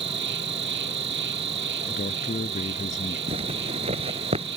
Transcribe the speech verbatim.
Doctor Evade has injured.